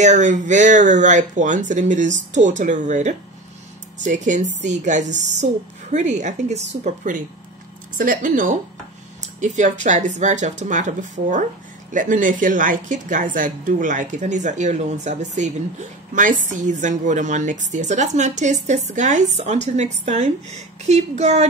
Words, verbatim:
Very, very ripe one. So the middle is totally red. So you can see, guys, it's so pretty. I think it's super pretty. So let me know if you have tried this variety of tomato before. Let me know if you like it, guys. I do like it, and these are heirlooms. I'll be saving my seeds and grow them on next year. So that's my taste test, guys. Until next time, keep gardening.